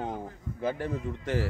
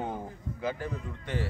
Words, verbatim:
गड्ढे में जुड़ते